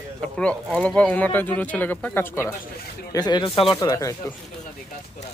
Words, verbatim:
আর পুরো all over ওনাটা জুড়ে হচ্ছে লেগে কাজ করা। এটা সালোয়ারটা দেখেন একটু।